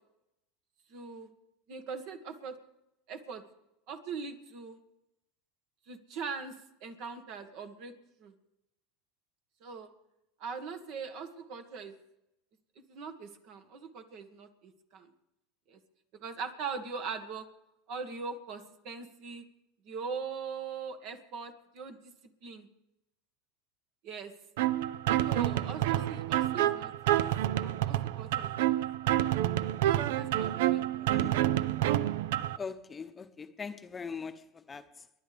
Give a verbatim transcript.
to the inconsistent effort effort often lead to to chance encounters or breakthrough. So I would not say hustle culture is it it is not a scam. Hustle culture is not a scam. Yes, because after all the whole hard work, all the whole consistency, the whole effort, the whole discipline. Yes. So also also is not hustle culture is not. Okay, okay. Thank you very much for that.